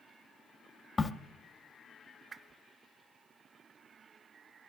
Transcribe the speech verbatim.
(no speech)